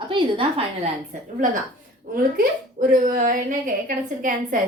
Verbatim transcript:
அப்போ இதுதான் final answer. இவ்வளோதான் உங்களுக்கு ஒரு என்ன கிடைச்சிருக்க ஆன்சர்.